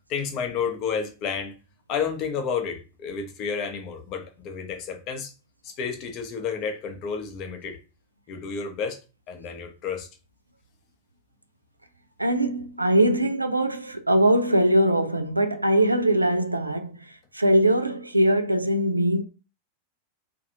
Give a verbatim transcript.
Things might not go as planned. I don't think about it with fear anymore, but the, with acceptance, space teaches you that, that control is limited. You do your best and then you trust. And I think about about failure often, but I have realized that failure here doesn't mean